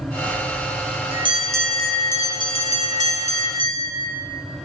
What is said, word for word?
(no speech)